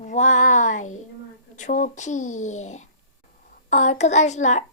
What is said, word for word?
Vay, çok iyi. Arkadaşlar